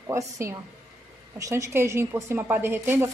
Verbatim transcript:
Ficou assim, ó. Bastante queijinho por cima para derretendo.